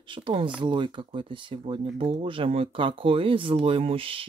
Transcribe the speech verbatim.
Что-то он злой какой-то сегодня. Боже мой, какой злой мужчина.